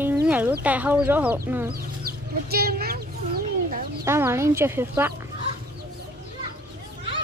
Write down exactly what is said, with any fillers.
nhà lúc tại hậu rõ hộ nữa ta mà lên chơi phép